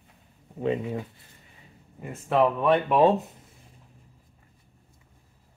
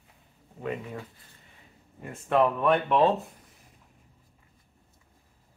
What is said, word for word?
when you install the light bulb.